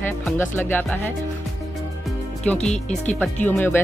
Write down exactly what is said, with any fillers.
है, फंगस लग जाता है, क्योंकि इसकी पत्तियों में